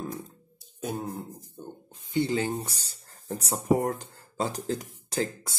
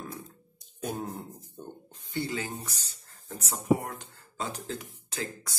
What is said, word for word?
in feelings and support, but it takes